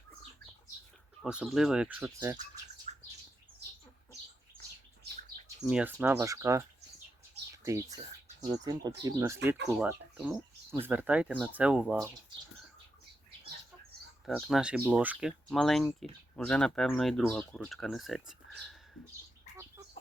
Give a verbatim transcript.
Особливо, якщо це м'ясна важка птиця. За цим потрібно слідкувати. Тому звертайте на це увагу. Так, наші блошки маленькі, вже напевно і друга курочка несеться.